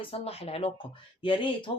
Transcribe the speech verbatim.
يصلح العلاقة، يا ريت هو